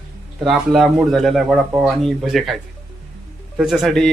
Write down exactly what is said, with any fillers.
तर आपला मूड झालेला आहे वडापाव आणि भजे खायचे. त्याच्यासाठी